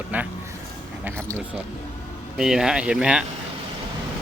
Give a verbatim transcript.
นะนะครับดูสดนี่นะฮะเห็นไหมฮะ